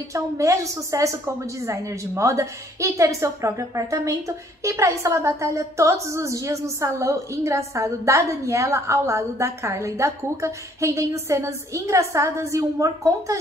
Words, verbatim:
que almeja o sucesso como designer de moda e ter o seu próprio apartamento, e para isso ela batalha todos os dias no salão engraçado da Daniela ao lado da Carla e da Cuca, rendendo cenas engraçadas e um humor contagiante